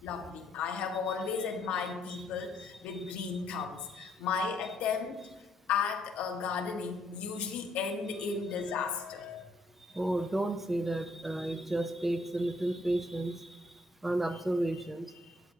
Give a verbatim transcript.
Lovely. I have always admired people with green thumbs. My attempt at uh, gardening usually end in disaster. Oh, don't say that. Uh, it just takes a little patience and observations.